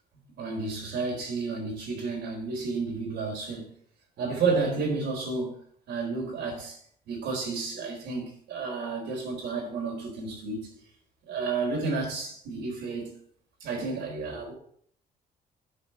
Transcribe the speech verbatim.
on the society, on the children, and basically individual as well. Uh, before that, let me also uh, look at the causes. I think uh, I just want to add one or two things to it. Uh, looking at the effect, I think I, uh,